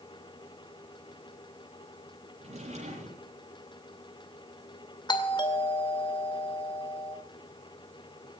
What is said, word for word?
(no speech)